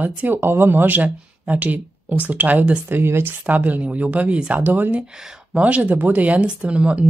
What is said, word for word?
relaciju. Ovo može, znači u slučaju da ste vi već stabilni u ljubavi i zadovoljni, može da bude jednostavno